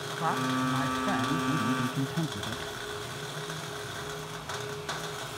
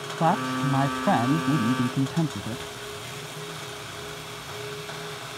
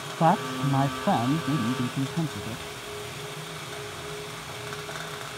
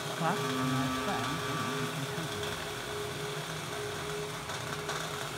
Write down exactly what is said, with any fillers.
But my friend may be contented.